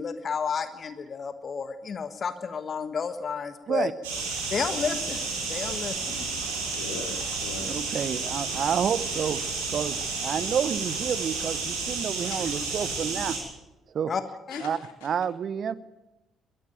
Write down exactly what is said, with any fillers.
look how I ended up, or, you know, something along those lines. But right. They'll listen. They'll listen. Okay, I, I hope so, because I know you hear me, because you're sitting over here on the sofa now. So okay. I, I re-emphasize.